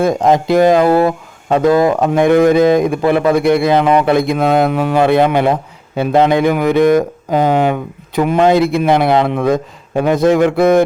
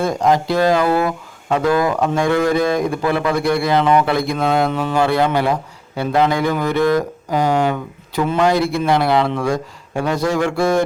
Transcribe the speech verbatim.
Active ആവോ അതോ അന്നേരം ഇവർ ഇതുപോലെ പതുക്കെയൊക്കെയാണോ കളിക്കുന്നതെന്നൊന്നും അറിയാൻ മേല. എന്താണേലും ഇവർ ചുമ്മാ ഇരിക്കുന്നതാണ് കാണുന്നത്. എന്ന് വെച്ചാൽ ഇവർക്ക്